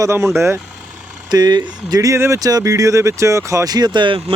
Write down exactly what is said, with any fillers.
ਦਾ ਮੁੰਡਾ ਹੈ ਤੇ ਜਿਹੜੀ ਇਹਦੇ ਵਿੱਚ ਵੀਡੀਓ ਦੇ ਵਿੱਚ ਖਾਸੀਅਤ ਹੈ